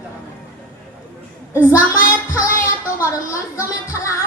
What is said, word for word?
জামাইয়ের থালায় এত বড় মাছ, জামাইয়ের থালা